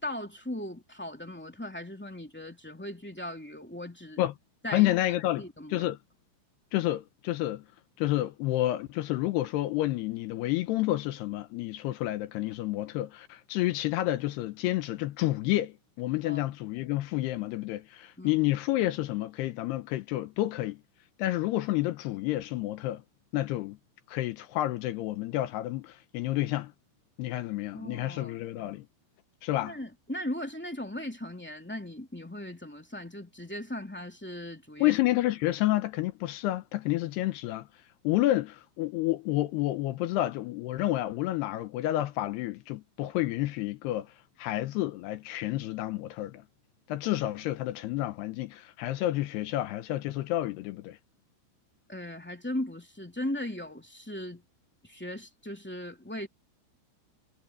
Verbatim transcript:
到处跑的模特，还是说你觉得只会聚焦于我只不很简单一个道理，就是就是就是就是我就是如果说问你你的唯一工作是什么，你说出来的肯定是模特。至于其他的就是兼职，就主业，我们讲讲主业跟副业嘛，对不对？你你副业是什么？可以咱们可以就都可以。但是如果说你的主业是模特，那就可以划入这个我们调查的研究对象。你看怎么样？你看是不是这个道理？是吧？那那如果是那种未成年，那你你会怎么算？就直接算他是主业？未成年他是学生啊，他肯定不是啊，他肯定是兼职啊。无论我我我我我不知道，就我认为啊，无论哪个国家的法律就不会允许一个孩子来全职当模特的，他至少是有他的成长环境，还是要去学校，还是要接受教育的，对不对？呃，还真不是，真的有是学就是为。